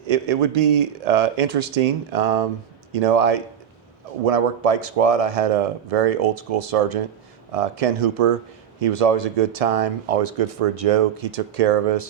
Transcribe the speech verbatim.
It, it would be uh, interesting. Um, you know, I when I worked Bike Squad, I had a very old school sergeant, uh, Ken Hooper. He was always a good time, always good for a joke. He took care of us.